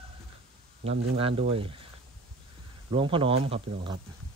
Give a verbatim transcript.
นำทีมงานโดยหลวงพ่อน้อมครับพี่น้องครับ